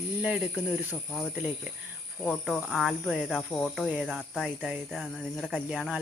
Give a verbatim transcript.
എല്ലാം എടുക്കുന്ന ഒരു സ്വഭാവത്തിലേക്ക്. ഫോട്ടോ ആൽബം ഏതാ, ഫോട്ടോ ഏതാ, അത്താ ഇതാ ഏതാ, നിങ്ങളുടെ കല്യാണ